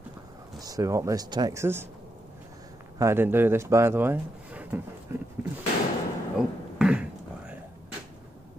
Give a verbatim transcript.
Let's see what this takes us. I didn't do this, by the way. Oh.